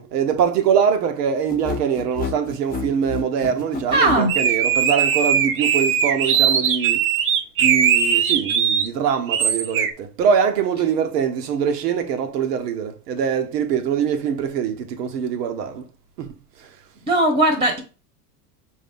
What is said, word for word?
Ed è particolare perché è in bianco e nero, nonostante sia un film moderno, diciamo, ah. in bianco e nero, per dare ancora di più quel tono, diciamo, di, di, sì, di, di dramma, tra virgolette. Però è anche molto divertente, ci sono delle scene che rotoli da ridere. Ed è, ti ripeto, uno dei miei film preferiti, ti consiglio di guardarlo. No, guarda,